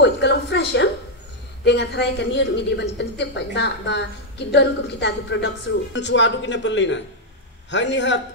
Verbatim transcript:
kalau fresh ya dengan tarai kan hidup ni dia penting pak ba ba kidon kum kita di produk seru suatu kena perlina hani hat